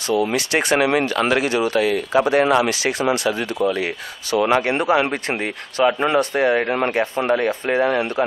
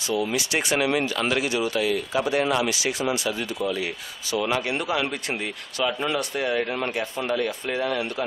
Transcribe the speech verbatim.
So mistakes అనేవి అందరికీ జరుగుతాయి, కాకపోతే ఆ మిస్టేక్స్ మనం సరిదిద్దుకోవాలి. సో నాకు ఎందుకు అనిపించింది, సో అటు నుండి వస్తే మనకి ఎఫ్ ఉండాలి, ఎఫ్ లేదని ఎందుకు